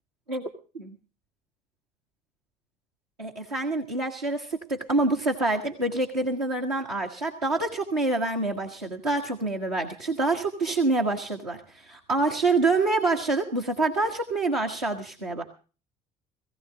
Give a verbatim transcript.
E, efendim ilaçları sıktık ama bu sefer de böceklerinden arınan ağaçlar daha da çok meyve vermeye başladı. Daha çok meyve verdikçe daha çok düşürmeye başladılar. Ağaçları dövmeye başladık. Bu sefer daha çok meyve aşağı düşmeye başladı.